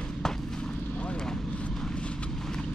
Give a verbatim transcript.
(no speech)